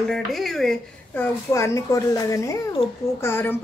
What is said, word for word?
already ఉప్పు అన్ని కూరలాగానే ఉప్పు కారం